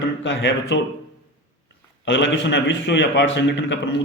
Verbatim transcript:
का है बच्चों। अगला क्वेश्चन है, विश्व व्यापार संगठन का प्रमुख